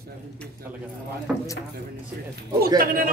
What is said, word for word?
Okay.